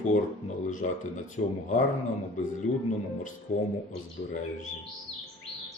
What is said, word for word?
комфортно лежати на цьому гарному, безлюдному морському узбережжі.